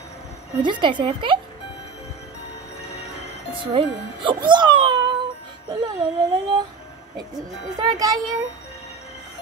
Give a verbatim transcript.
Will this guy say F K? It's waving. Whoa! La la la la la. Is, is there a guy here?